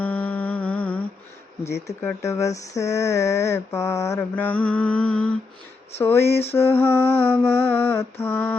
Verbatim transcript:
जित कट वसै पार ब्रह्म सोई सुहावा था।